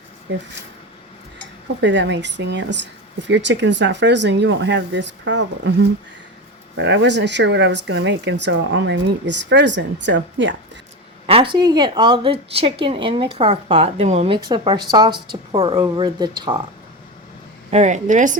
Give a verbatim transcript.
If hopefully that makes sense. If your chicken's not frozen, you won't have this problem. But I wasn't sure what I was going to make, and so all my meat is frozen. So, yeah. After you get all the chicken in the crock pot, then we'll mix up our sauce to pour over the top. Alright, the rest of